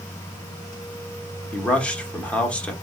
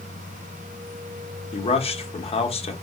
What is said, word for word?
He rushed from house to